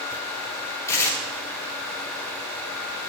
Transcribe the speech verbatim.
(no speech)